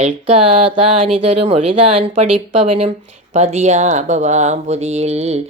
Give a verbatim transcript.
കേൾക്കാതാനിതൊരു മൊഴിതാൻ പഠിപ്പവനും പതിയാ ഭവാംബുതിയിൽ